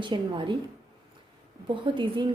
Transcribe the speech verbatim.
शेनवारी बहुत ईजी